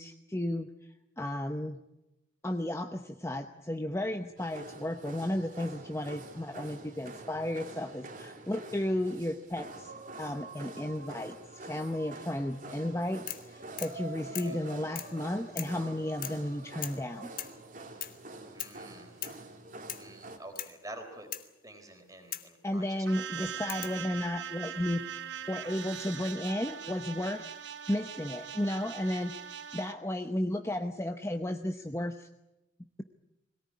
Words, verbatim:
to um, on the opposite side. So you're very inspired to work, but one of the things that you want to might want to do to inspire yourself is look through your texts um, and invites, family and friends invites that you received in the last month, and how many of them you turned down. Okay, that'll put things in. in, in and then decide whether or not what you were able to bring in was worth missing it, you know, and then that way, when you look at it and say, okay, was this worth